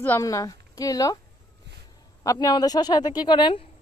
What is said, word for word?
বুঝলাম না কি হলো, আপনি আমাদের স্বসহায়তা কি করেন?